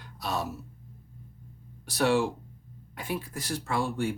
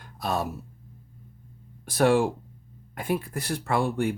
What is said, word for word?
Um, so I think this is probably